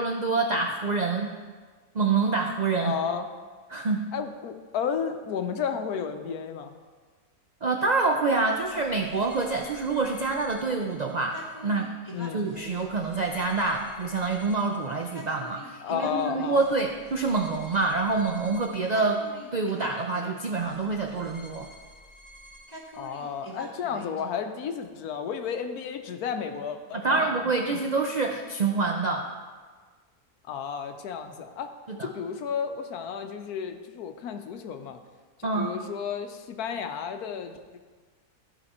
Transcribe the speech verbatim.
多伦多打湖人，猛龙打湖人。啊，哎，我呃，我们这儿还会有 N B A 吗？呃，当然会啊，就是美国和加，就是如果是加拿大的队伍的话，那嗯，就是有可能在加拿大，就相当于东道主来举办嘛。因为多伦多哦队就是猛龙嘛，然后猛龙和别的队伍打的话，就基本上都会在多伦多。哦，哎，这样子我还是第一次知道，我以为 N B A 只在美国啊，当然不会，这些都是循环的。啊，这样子啊，是的，就比如说，我想到就是就是我看足球嘛，就比如嗯。说西班牙的